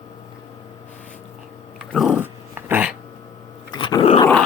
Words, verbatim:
(no speech)